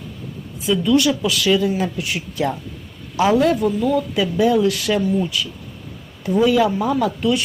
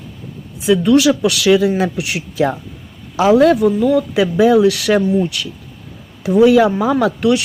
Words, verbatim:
Це дуже поширене почуття, але воно тебе лише мучить. Твоя мама точно